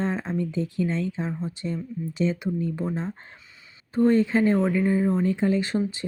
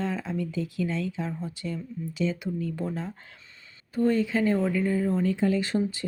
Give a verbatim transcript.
আর আমি দেখি নাই, কারণ হচ্ছে যেহেতু নিব না। তো এখানে অর্ডিনারি অনেক কালেকশন ছিল।